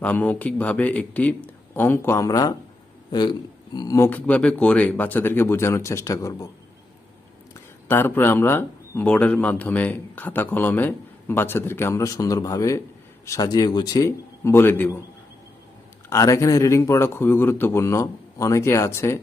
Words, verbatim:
বা মৌখিকভাবে একটি অঙ্ক আমরা মৌখিকভাবে করে বাচ্চাদেরকে বোঝানোর চেষ্টা করব। তারপরে আমরা বোর্ডের মাধ্যমে খাতা কলমে বাচ্চাদেরকে আমরা সুন্দরভাবে সাজিয়ে গুছিয়ে বলে দিব। আর এখানে রিডিং পড়াটা খুবই গুরুত্বপূর্ণ। অনেকে আছে